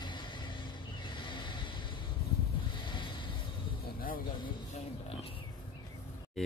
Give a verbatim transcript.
And now we gotta move the chain back.